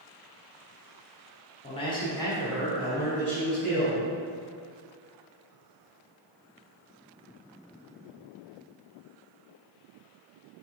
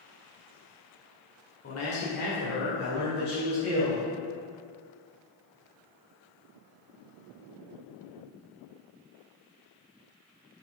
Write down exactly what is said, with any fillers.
On asking after her, I learned that she was ill.